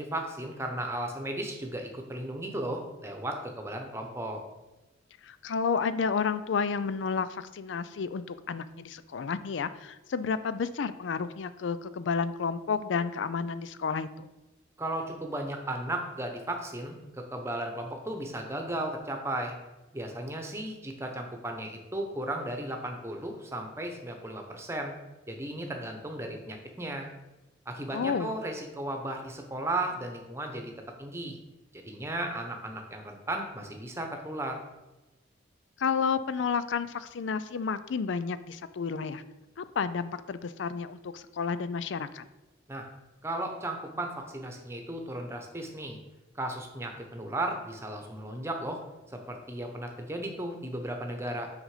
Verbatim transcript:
Divaksin karena alasan medis juga ikut terlindungi loh lewat kekebalan kelompok. Kalau ada orang tua yang menolak vaksinasi untuk anaknya di sekolah nih ya, seberapa besar pengaruhnya ke kekebalan kelompok dan keamanan di sekolah itu? Kalau cukup banyak anak gak divaksin, kekebalan kelompok tuh bisa gagal tercapai. Biasanya sih jika cangkupannya itu kurang dari delapan puluh sampai sembilan puluh lima persen. Jadi ini tergantung dari penyakitnya. Akibatnya tuh Oh, resiko wabah di sekolah dan lingkungan jadi tetap tinggi. Jadinya anak-anak yang rentan masih bisa tertular. kalau penolakan vaksinasi makin banyak di satu wilayah, apa dampak terbesarnya untuk sekolah dan masyarakat? Nah, kalau cangkupan vaksinasinya itu turun drastis nih, kasus penyakit menular bisa langsung melonjak loh, seperti yang pernah terjadi tuh di beberapa negara.